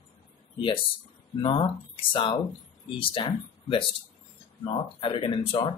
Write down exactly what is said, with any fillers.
Yes, north, south, east and west. North, I have written in short,